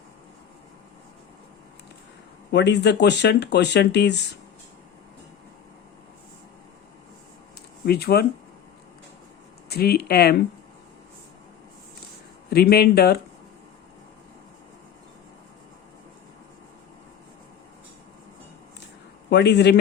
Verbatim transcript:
What is the quotient? Quotient is which one? three m. Remainder what is remainder?